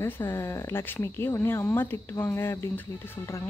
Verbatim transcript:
லக்ஷ்மிக்கு உடனே அம்மா திட்டுவாங்க அப்படின்னு சொல்லிட்டு சொல்கிறாங்க.